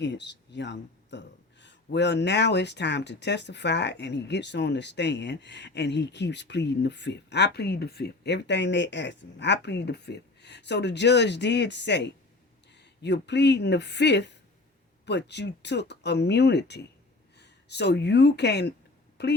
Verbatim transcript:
against Young Thug. Well, now it's time to testify, and he gets on the stand, and he keeps pleading the fifth. I plead the fifth. Everything they asked him, I plead the fifth. So the judge did say, you're pleading the fifth, but you took immunity. So you can